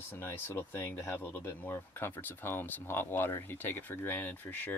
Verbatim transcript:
It's a nice little thing to have a little bit more comforts of home, some hot water. You take it for granted for sure.